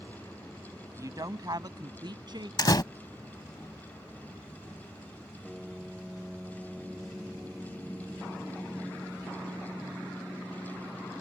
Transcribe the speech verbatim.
You don't have a complete shape.